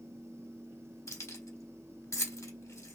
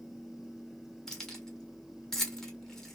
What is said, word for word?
(no speech)